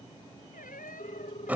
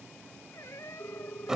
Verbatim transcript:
(no speech)